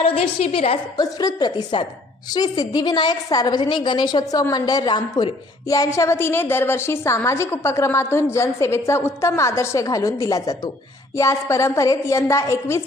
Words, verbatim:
आरोग्य शिबिरास उत्स्फूर्त प्रतिसाद। श्री सिद्धिविनायक सार्वजनिक गणेशोत्सव मंडळ रामपूर यांच्या वतीने दरवर्षी सामाजिक उपक्रमातून जनसेवेचा उत्तम आदर्श घालून दिला जातो। याच परंपरेत यंदा एकवीस